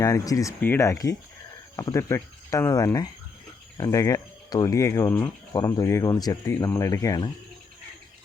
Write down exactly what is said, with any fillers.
ഞാൻ ഇച്ചിരി സ്പീഡാക്കി. അപ്പോഴത്തെ പെട്ടെന്ന് തന്നെ അതിൻ്റെയൊക്കെ തൊലിയൊക്കെ ഒന്ന് പുറം തൊലിയൊക്കെ ഒന്ന് ചെത്തി നമ്മളെടുക്കുകയാണ്.